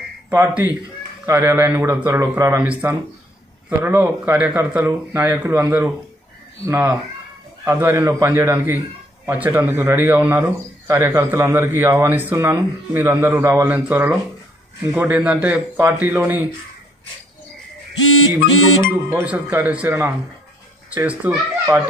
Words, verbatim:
Party కార్యాలయాన్ని కూడా త్వరలో ప్రారంభిస్తాను. త్వరలో కార్యకర్తలు నాయకులు అందరూ నా ఆధ్వర్యంలో పనిచేయడానికి వచ్చేటందుకు రెడీగా ఉన్నారు. కార్యకర్తలందరికీ ఆహ్వానిస్తున్నాను, మీరు అందరూ రావాలని త్వరలో. ఇంకోటి ఏంటంటే పార్టీలోని ఈ ముందు ముందు భవిష్యత్ కార్యాచరణ చేస్తూ పార్టీ